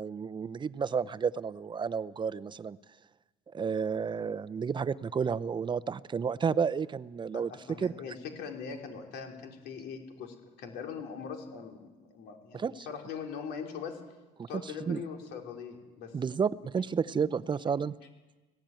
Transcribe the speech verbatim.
نجيب مثلًا حاجات أنا و أنا وجاري مثلًا، آآ نجيب حاجات ناكلها ونقعد تحت، كان وقتها بقى إيه، كان لو أ أ تفتكر هي الفكرة إن هي كان وقتها ما كانش في إيه طقوس، كان تقريبًا المؤامرات م م ما يعني كانش مُقترح ليهم إن هم يمشوا بس ما بتوع كانش الدليفري في والصيدليين بس. بالضبط، ما كانش في تاكسيات وقتها فعلًا.